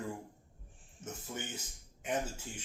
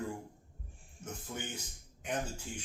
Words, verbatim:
the fleece and the t-shirt.